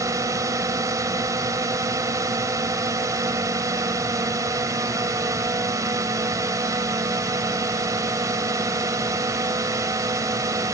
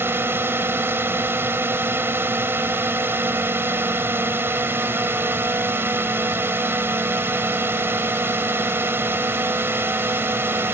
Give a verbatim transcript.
(no speech)